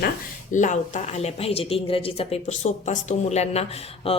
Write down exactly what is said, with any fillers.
लावता आल्या पाहिजेत. इंग्रजीचा पेपर सोपा असतो, मुलांना